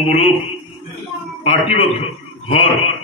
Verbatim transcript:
पार्टीबद्ध घर